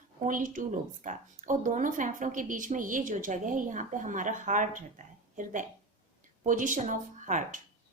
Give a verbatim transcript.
Only two lobes का, और दोनों फेफड़ों के बीच में ये जो जगह है यहाँ पे हमारा हार्ट रहता है, हृदय, पोजीशन ऑफ हार्ट।